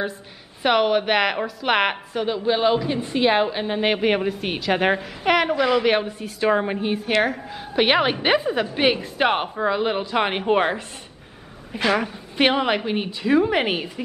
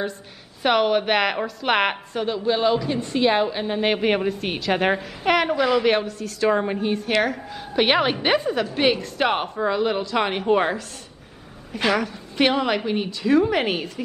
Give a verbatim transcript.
so that, or slats, so that Willow can see out and then they'll be able to see each other. And Willow will be able to see Storm when he's here. But yeah, like this is a big stall for a little tawny horse. Like, I'm feeling like we need two minis.